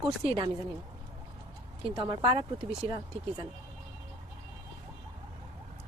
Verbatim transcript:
করছি এটা আমি জানি না, কিন্তু আমার পাড়া প্রতিবেশীরা ঠিকই জানে।